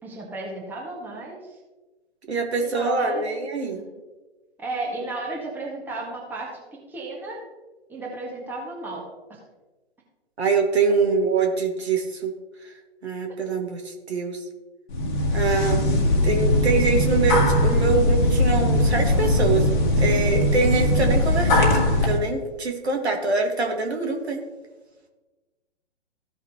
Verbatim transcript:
A gente apresentava mais. E a pessoa lá, nem aí. É, e na hora de apresentar uma parte pequena, ainda apresentava mal. Ai, eu tenho um ódio disso. Ah, pelo amor de Deus. Ah, tem, tem gente no meu, no meu grupo, tinha uns sete pessoas. É, tem gente que eu nem conversei, que eu nem tive contato. Eu era que tava dentro do grupo, hein?